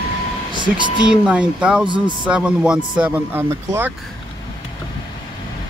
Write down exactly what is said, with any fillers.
sixty-nine thousand seven hundred seventeen on the clock.